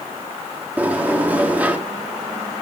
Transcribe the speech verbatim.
(no speech)